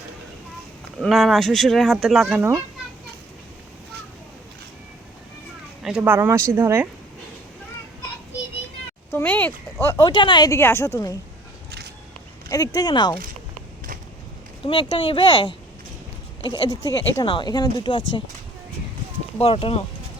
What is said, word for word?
না না শ্বশুরের হাতে লাগানো, এটা বারো মাসই ধরে। তুমি ওইটা না, এদিকে আসো, তুমি এদিক থেকে নাও। তুমি একটা নিবে, এদিক থেকে এটা নাও, এখানে দুটো আছে, বড়টা নাও।